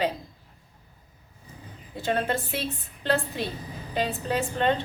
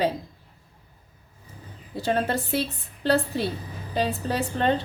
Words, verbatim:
त्याच्यानंतर six plus three tense plus plus